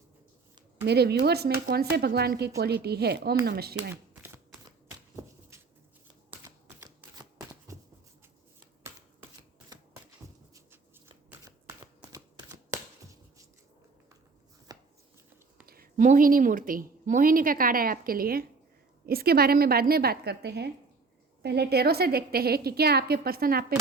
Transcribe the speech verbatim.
मेरे व्यूअर्स में कौन से भगवान की क्वालिटी है? ओम नमः शिवाय। मोहिनी मूर्ति, मोहिनी का कार्ड है आपके लिए। इसके बारे में बाद में बात करते हैं। पहले टेरो से देखते हैं कि क्या आपके पर्सन आप पे